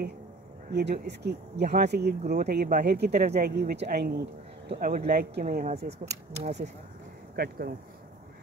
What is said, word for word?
ये जो इसकी यहाँ से ये ग्रोथ है ये बाहर की तरफ जाएगी, विच आई नीड। तो आई वुड लाइक कि मैं यहाँ से इसको यहाँ से कट करूँ।